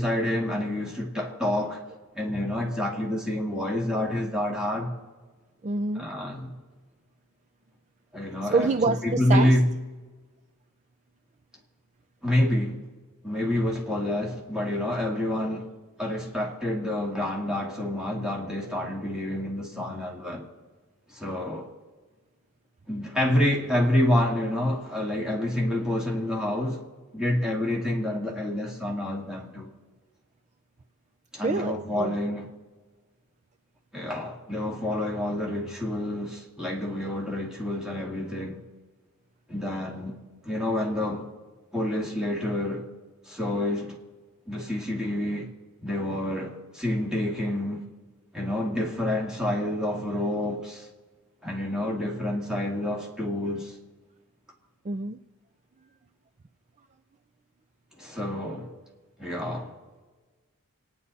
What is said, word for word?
beside him and he used to t- talk in you know exactly the same voice that his dad had. Hmm. And you know, So he uh, so was people possessed. believe maybe maybe he was possessed, but you know everyone uh, respected the granddad so much that they started believing in the son as well. So every everyone you know uh, like every single person in the house did everything that the eldest son asked them to, and they were Really? following yeah they were following all the rituals, like the weird rituals and everything. Then you know when the police later searched the C C T V, they were seen taking you know different sizes of ropes and you know different sizes of stools. Hmm. So yeah.